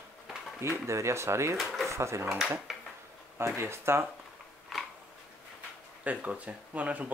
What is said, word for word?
y debería salir fácilmente. Aquí está el coche. Bueno, es un poco